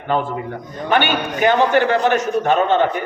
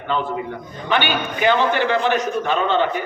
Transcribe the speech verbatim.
নাউজুবিল্লাহ। মানে কিয়ামতের ব্যাপারে শুধু ধারণা রাখে,